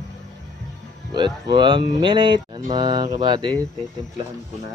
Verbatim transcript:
Wait for a minute. Yan mga kabady, titimplahan ko na.